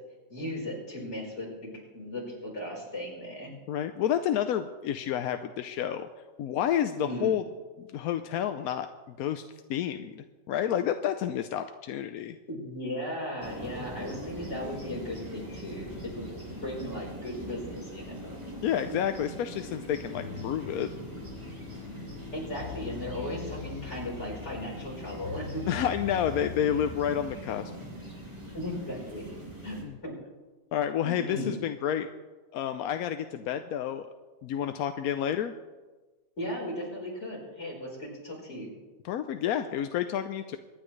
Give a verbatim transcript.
use it to mess with the, the people that are staying there. Right. Well, that's another issue I have with the show. Why is the mm. whole hotel not ghost themed? Right? Like that that's a missed opportunity. Yeah, yeah. I was thinking that would be a good thing too. It would bring like good business, you know. Yeah, exactly. Especially since they can like prove it. Exactly, and they're always having kind of like financial trouble. I know, they they live right on the cusp. Exactly. All right, well, hey, this has been great. Um, I got to get to bed though. Do you want to talk again later? Yeah, we definitely could. Hey, it was good to talk to you. Perfect. Yeah, it was great talking to you too.